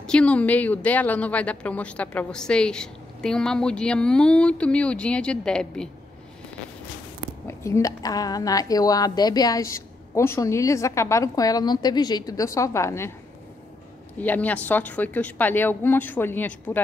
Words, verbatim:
Aqui no meio dela, não vai dar para eu mostrar para vocês, tem uma mudinha muito miudinha de Deb. A, na, eu, a Deb, as conchonilhas acabaram com ela, não teve jeito de eu salvar, né? E a minha sorte foi que eu espalhei algumas folhinhas por aí.